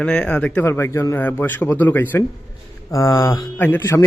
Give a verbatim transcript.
এখানে দেখতে পারবো একজন বয়স্ক ভদ্রলোক আইছেন। আইন একটু সামনে